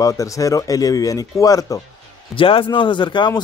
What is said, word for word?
tercero, Elia Viviani cuarto. Ya nos acercábamos